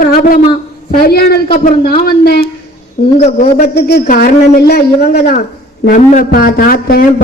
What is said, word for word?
ப்ராப்ளமா? சரியானதுக்கு அப்புறம் தான் வந்தேன். உங்க கோபத்துக்கு காரணம் எல்லாம் இவங்க தான். நம்ம பா தாத்தன்